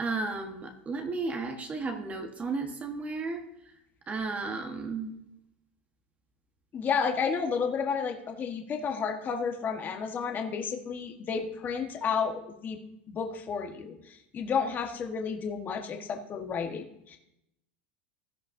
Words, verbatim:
Um, let me, I actually have notes on it somewhere. Um, yeah, like I know a little bit about it. Like, okay, you pick a hardcover from Amazon and basically they print out the book for you. You don't have to really do much except for writing.